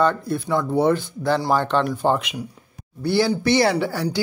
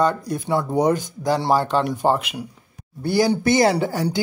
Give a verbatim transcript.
if not worse than myocardial infarction. B N P and anti